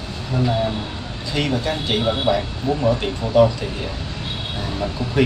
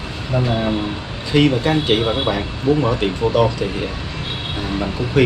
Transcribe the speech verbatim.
Nên là khi mà các anh chị và các bạn muốn mở tiệm photo thì à, mình cũng khuyên